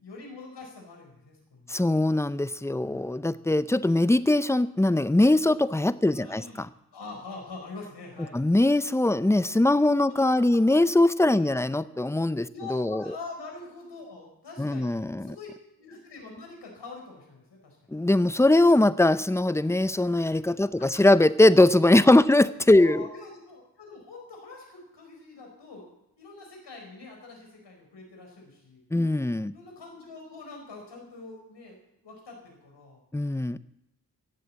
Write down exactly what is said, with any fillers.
よりもどかしさもあるよね、そこに。そうなんですよ。だってちょっとメディテーションなんだ瞑想とか流行ってるじゃないすか。ああ、はあはあ、ありますね、なんかはい。瞑想ね、スマホの代わり瞑想したらいいんじゃないのって思うんですいや、けど。ああ、なるほど。う確かに、そこにーん。集中すれば何か変わるかもしれないですね、確かに。でもそれをまたスマホで瞑想のやり方とか調べて、ドツボにはまるっていああ、う。いやでもいやでもほんと話く限りだと、いろんな世界にね、新しい世界に触れてらっしゃるし、うーん。いろんな感情もなんかちゃんとね、湧き立ってるから。うん。